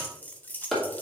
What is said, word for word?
(no speech)